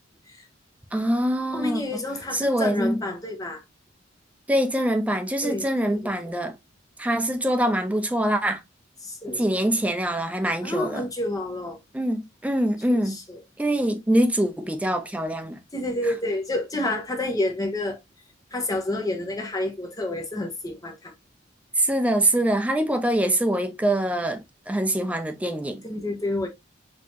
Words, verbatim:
哦，《美女与野兽》它是是我也是真人版对吧？对真人版，就是对真人对对，版的，他是做到蛮不错啦，几是年前了了，还蛮久啊，很了。久了咯，嗯嗯嗯，确实。因为女主比较漂亮嘛。对对对对对，就就他他在演那个他小时候演的那个哈利波特，我也是很喜欢他。是的，是的，《哈利波特》也是我一个很喜欢的电影。对对对，我